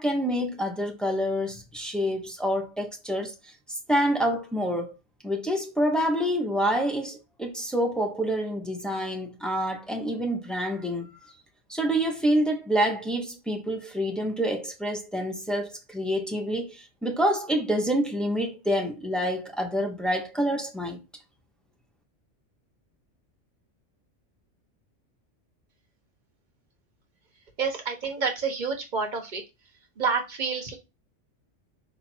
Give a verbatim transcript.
can make other colors, shapes, or textures stand out more, which is probably why is- it's so popular in design, art, and even branding. So, do you feel that black gives people freedom to express themselves creatively because it doesn't limit them like other bright colors might? Yes, I think that's a huge part of it. Black feels